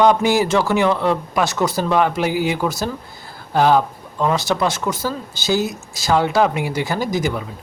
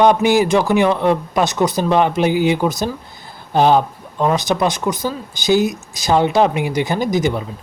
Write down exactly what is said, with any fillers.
আপনি যখনই পাস করছেন বা অ্যাপ্লাই ইয়ে করছেন অনার্সটা পাস করছেন সেই সালটা আপনি কিন্তু এখানে দিতে পারবেন।